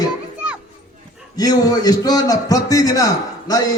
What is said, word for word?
ಈ ಎಷ್ಟೋ ಪ್ರತಿದಿನ ನಾ